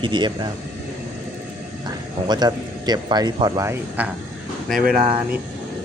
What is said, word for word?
พี ดี เอฟ นะครับผมก็จะเก็บไฟล์รีพอร์ตไว้อ่ะในเวลานี้